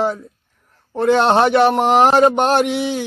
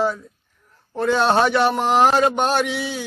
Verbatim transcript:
ओरे आहा जा मार बारी